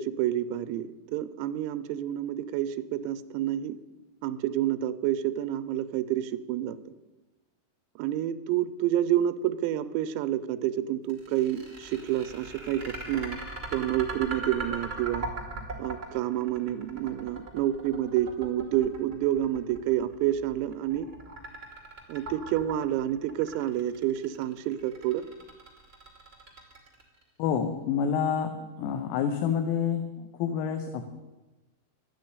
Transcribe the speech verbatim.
पहिली बारी आहे. तर आम्ही आमच्या जीवनामध्ये काही शिकत असतानाही आमच्या जीवनात अपयश येतं आणि आम्हाला काहीतरी शिकवून जातं. आणि तू तुझ्या जीवनात पण काही अपयश आलं का? त्याच्यातून तू काही शिकलास अशा काही घटना किंवा नोकरीमध्ये म्हणा किंवा अ, कामामध्ये म्हणा, नोकरीमध्ये किंवा उद्योग उद्योगामध्ये काही अपयश आलं आणि अ, ते केव्हा आलं आणि ते कसं आलं याच्याविषयी सांगशील का थोडं? हो, मला अ, आयुष्यामध्ये खूप वेळेस अप